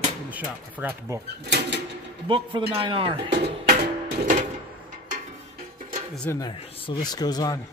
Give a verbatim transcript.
in the shop. I forgot the book. The book for the nine R is in there. So this goes on